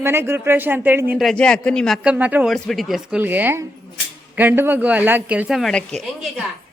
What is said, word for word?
ಮನೆ ಗೃಹಪ್ರವೇಶ ಅಂತೇಳಿ ನೀನು ರಜೆ ಹಾಕು, ನಿಮ್ಮ ಅಕ್ಕನ ಮಾತ್ರ ಓಡಿಸ್ಬಿಟ್ಟಿದ್ಯಾ ಸ್ಕೂಲ್ಗೆ. ಗಂಡು ಮಗು ಅಲ್ಲ ಕೆಲಸ ಮಾಡಕ್ಕೆ.